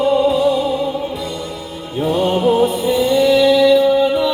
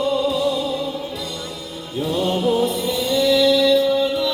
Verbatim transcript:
여보세요.